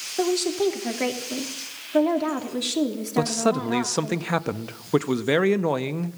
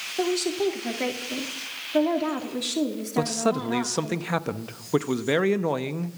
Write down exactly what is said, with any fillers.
But we should think of her gratefully, for no doubt it was she who started. But suddenly something happened, which was very annoying